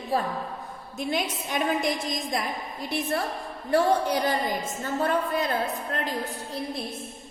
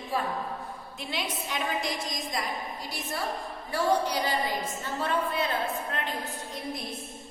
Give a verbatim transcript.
one. The next advantage is that it is a low error rates. Number of errors produced in this